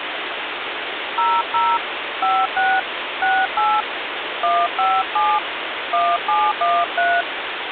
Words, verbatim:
(no speech)